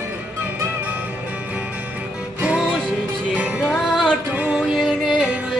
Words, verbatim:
Puse-te na tua